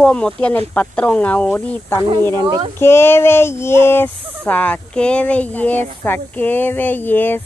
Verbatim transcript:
Como tiene el patrón ahorita, miren, qué belleza, qué belleza, qué belleza.